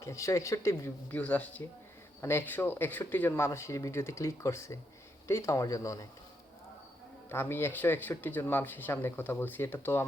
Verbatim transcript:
একশো একষট্টি ভিউজ আসছে, মানে একশো একষট্টি জন মানুষের ভিডিওতে ক্লিক করছে, এটাই তো আমার জন্য অনেক। আমি একশো একষট্টি জন মানুষের সামনে কথা বলছি, এটা তো